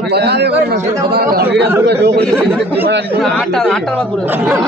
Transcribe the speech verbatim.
बता दे